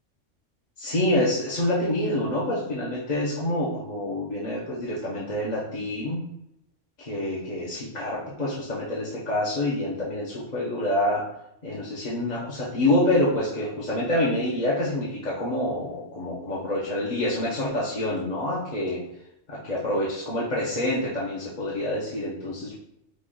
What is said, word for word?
Sí, es, es un latinido, ¿no? Pues finalmente es como, como viene pues directamente del latín, que, que es Hicarpo, pues justamente en este caso, y él también en su figura, eh, no sé si en un acusativo, pero pues que justamente a mí me diría que significa como, como, como aprovechar el día, es una exhortación, ¿no? A que, a que aproveches como el presente, también se podría decir. Entonces